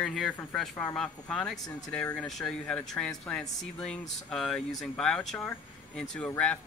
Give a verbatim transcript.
Aaron here from Fresh Farm Aquaponics, and today we're going to show you how to transplant seedlings uh, using biochar into a raft